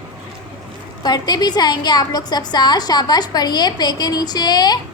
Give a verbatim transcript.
करते भी जाएंगे आप लोग सब साथ। शाबाश, पढ़िए पे के नीचे